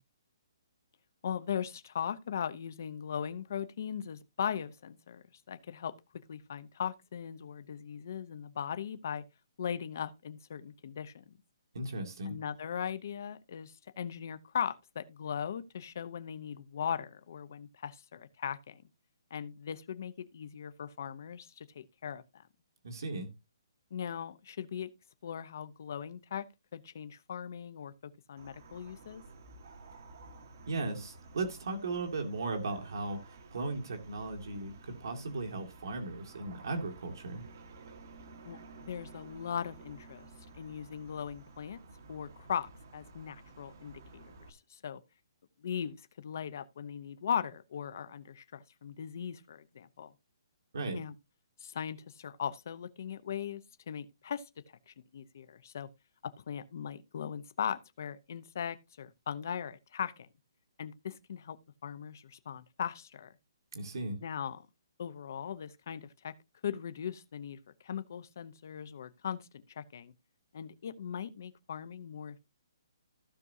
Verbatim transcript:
Well, there's talk about using glowing proteins as biosensors that could help quickly find toxins or diseases in the body by lighting up in certain conditions. Interesting. Another idea is to engineer crops that glow to show when they need water or when pests are attacking. And this would make it easier for farmers to take care of them. I see. Now, should we explore how glowing tech could change farming or focus on medical uses? Yes, let's talk a little bit more about how glowing technology could possibly help farmers in agriculture. Well, there's a lot of interest in using glowing plants or crops as natural indicators. So, the leaves could light up when they need water or are under stress from disease, for example. Right. Now, scientists are also looking at ways to make pest detection easier. So, a plant might glow in spots where insects or fungi are attacking, and this can help the farmers respond faster. I see. Now, overall, this kind of tech could reduce the need for chemical sensors or constant checking, and it might make farming more